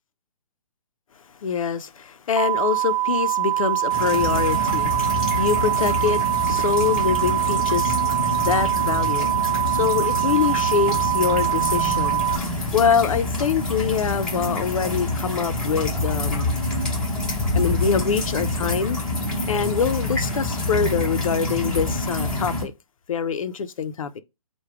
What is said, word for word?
Yes, and also peace becomes a priority. You protect it, so living teaches that value. So it really shapes your decision. Well, I think we have uh, already come up with, um, I mean, we have reached our time, and we'll discuss further regarding this uh, topic. Very interesting topic.